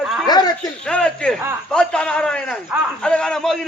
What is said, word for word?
நேரத்தில் நேரத்தில் பார்த்தா நாராயணன் அழகான மோகினி